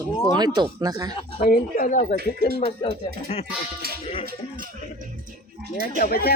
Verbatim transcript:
คงไม่ตกนะคะไปเห็นเจ้าเราก็ขึ้นมาเจ้าเนี่ยเจ้าไปแช่